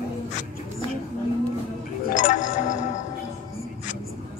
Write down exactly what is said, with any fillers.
(no speech)